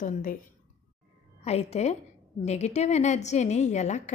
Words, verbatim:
వస్తుంది. అయితే నెగిటివ్ ఎనర్జీని ఎలా